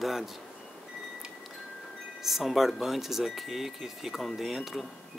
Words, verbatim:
São barbantes aqui que ficam dentro